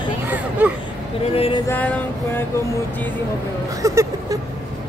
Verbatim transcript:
Pero regresaron con algo muchísimo peor.